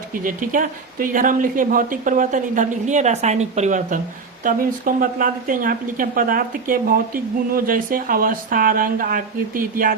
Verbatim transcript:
कीजिए, ठीक है। तो इधर हम लिख लिए भौतिक परिवर्तन, इधर लिख लिए रासायनिक परिवर्तन। तो अभी इसको हम बतला देते हैं। यहाँ पे लिखे पदार्थ के भौतिक गुणों जैसे अवस्था, रंग, आकृति इत्यादि